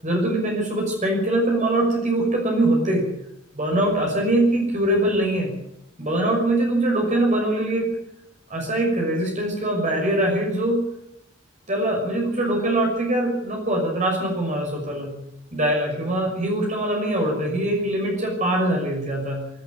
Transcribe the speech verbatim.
जर तुम्ही त्यांच्यासोबत स्पेंड केलं तर मला वाटतं ती गोष्ट कमी होते. बर्नआउट असं नाही की क्युरेबल नाही आहे. बर्नआउट म्हणजे तुमच्या डोक्यानं बनवलेली एक असा एक रेझिस्टन्स किंवा बॅरियर आहे जो त्याला म्हणजे तुमच्या डोक्याला वाटते की यार नको, आता त्रास नको मला स्वतःला द्यायला, किंवा ही गोष्ट मला नाही आवडत आहे, ही एक लिमिटच्या पार झाली ती आता.